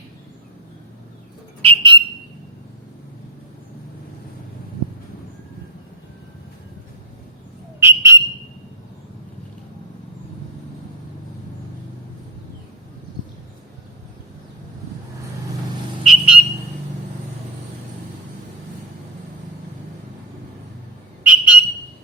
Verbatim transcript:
(no speech)